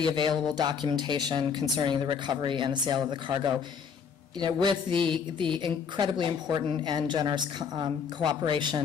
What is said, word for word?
the available documentation concerning the recovery and the sale of the cargo. You know, with the, the incredibly important and generous co um, cooperation